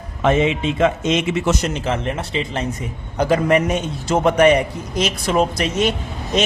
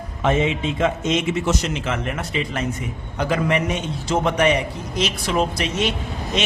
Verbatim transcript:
IIT का एक भी क्वेश्चन निकाल लेना स्ट्रेट लाइन से, अगर मैंने जो बताया कि एक स्लोप चाहिए,